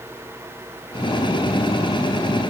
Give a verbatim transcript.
(no speech)